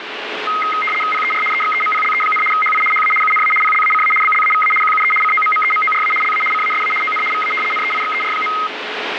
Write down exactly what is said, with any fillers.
(no speech)